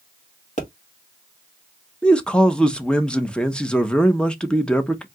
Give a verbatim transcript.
These causeless whims and fancies are very much to be deprecate